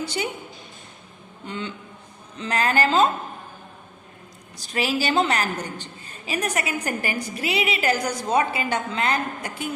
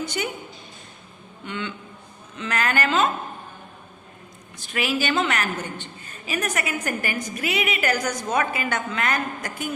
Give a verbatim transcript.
నుంచి మ్యాన్ ఏమో స్ట్రేంజ్ ఏమో మ్యాన్ గురించి. In the second sentence greedy tells us what kind of man the king